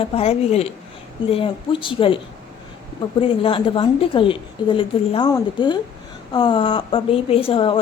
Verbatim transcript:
பறவைகள், இந்த பூச்சிகள், புரியுதுங்களா, அந்த வண்டுகள், இதில் இதெல்லாம் வந்துட்டு அப்படியே பேச